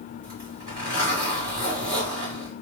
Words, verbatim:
(no speech)